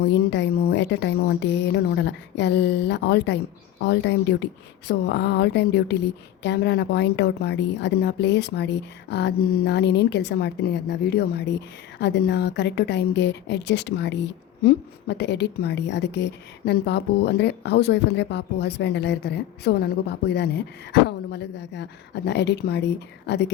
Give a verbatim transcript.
In time at a time ಅಂತ ಏನೂ ನೋಡೋಲ್ಲ, ಎಲ್ಲ all time all time duty. So ಆ ಆಲ್ ಟೈಮ್ ಡ್ಯೂಟಿಲಿ ಕ್ಯಾಮ್ರಾನ ಪಾಯಿಂಟ್ಔಟ್ ಮಾಡಿ ಅದನ್ನು ಪ್ಲೇಸ್ ಮಾಡಿ ಅದನ್ನ ನಾನೇನೇನು ಕೆಲಸ ಮಾಡ್ತೀನಿ ಅದನ್ನ ವೀಡಿಯೋ ಮಾಡಿ ಅದನ್ನು ಕರೆಕ್ಟು ಟೈಮ್ಗೆ ಅಡ್ಜಸ್ಟ್ ಮಾಡಿ ಹ್ಞೂ ಮತ್ತು ಎಡಿಟ್ ಮಾಡಿ ಅದಕ್ಕೆ ನನ್ನ ಪಾಪು ಅಂದರೆ ಹೌಸ್ ವೈಫ್ ಅಂದರೆ ಪಾಪು ಹಸ್ಬೆಂಡ್ ಎಲ್ಲ ಇರ್ತಾರೆ. ಸೊ ನನಗೂ ಪಾಪು ಇದ್ದಾನೆ, ಅವನು ಮಲಗಿದಾಗ ಅದನ್ನ ಎಡಿಟ್ ಮಾಡಿ ಅದಕ್ಕೆ